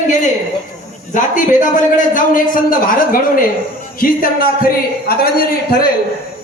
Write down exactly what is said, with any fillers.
गेले जाती भेदापलीकडे जाऊन एक संत भारत घडवणे हीच त्यांना खरी आदरांजली ठरेल.